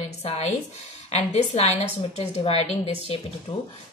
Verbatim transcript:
size, and this line of symmetry is dividing this shape into two.